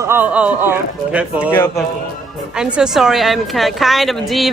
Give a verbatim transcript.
Oh, oh, oh. Careful. Careful. I'm so sorry. I'm kind of deep.